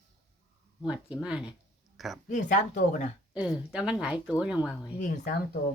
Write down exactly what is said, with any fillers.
งวดสิมาเนี่ยครับวิ่งสามตัวกันนะเออแต่มันหลายตัวยังว่าไว้วิ่งสามตัว